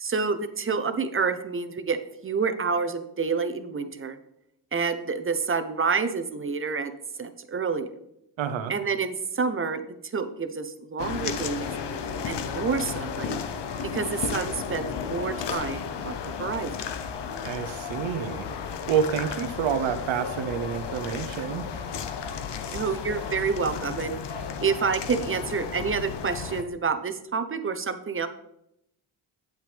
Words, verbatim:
So the tilt of the Earth means we get fewer hours of daylight in winter, and the sun rises later and sets earlier. Uh huh. And then in summer, the tilt gives us longer days and more sunlight because the sun spends more time on the horizon. I see. Well, thank you for all that fascinating information. Oh, you're very welcome. And if I can answer any other questions about this topic or something else,